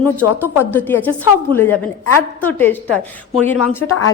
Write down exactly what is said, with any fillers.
যত পদ্ধতি আছে সব ভুলে যাবেন, এত টেস্ট হয় মুরগির মাংসটা।